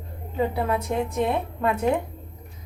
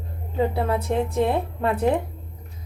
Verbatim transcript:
লোটটা মাছের যে মাঝে